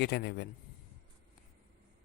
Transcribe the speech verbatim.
কেটে নেবেন।